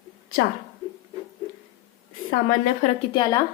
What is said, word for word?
चार. सामान्य फरक किती आला?